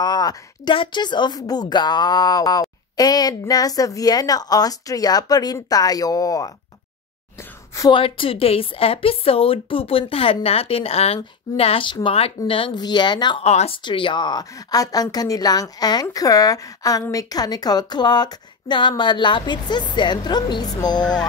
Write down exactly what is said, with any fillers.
Duchess of Bugao. And nasa Vienna, Austria pa rin tayo. For today's episode, pupuntahan natin ang Naschmarkt ng Vienna, Austria. At ang kanilang anchor, ang mechanical clock na malapit sa sentro mismo.